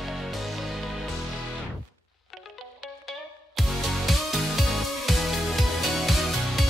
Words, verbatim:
(no speech)